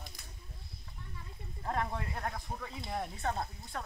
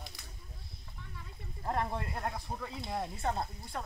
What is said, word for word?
Orang kau ada kat foto ini, ni sama, usah